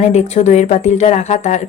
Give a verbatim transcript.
এখানে দেখছো দইয়ের পাতিলটা রাখা, তার